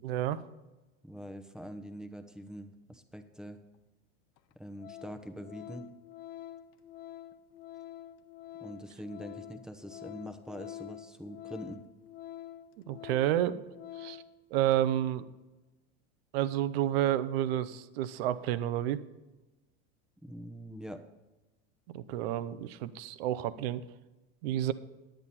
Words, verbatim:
Ja. weil vor allem die negativen Aspekte ähm, stark überwiegen. Und deswegen denke ich nicht, dass es ähm, machbar ist, sowas zu gründen. Okay. Ähm, also du wär, würdest das ablehnen, oder wie? Mm, Ja. Okay, ähm, ich würde es auch ablehnen. Wie gesagt,